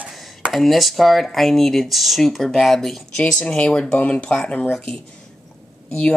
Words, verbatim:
And this card I needed super badly. Jason Hayward, Bowman Platinum Rookie. You